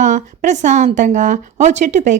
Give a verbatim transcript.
ప్రశాంతంగా ఓ చెట్టుపై